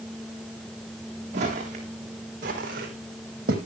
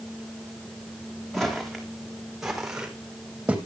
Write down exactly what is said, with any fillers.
(no speech)